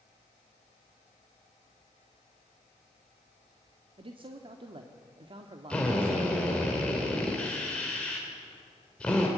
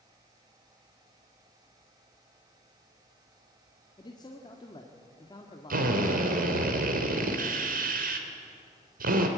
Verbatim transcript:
I did so without delay and found her lying in the